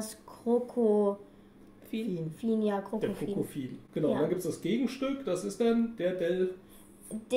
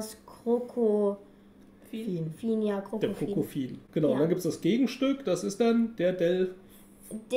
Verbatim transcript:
das Krokofin. Fin, ja, Krokofin. Der Krokofin. Genau, ja. Und dann gibt es das Gegenstück, das ist dann der Delphin.